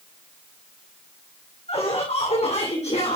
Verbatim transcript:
Oh my God!